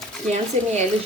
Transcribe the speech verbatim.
Yan seni